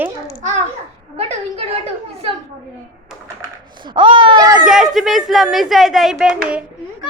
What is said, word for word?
ఓ just miss లో miss అయితే అయిపోయింది.